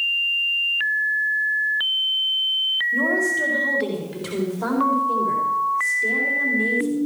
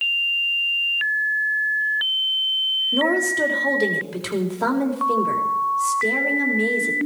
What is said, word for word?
Nora stood holding it between thumb and finger, staring amazedly.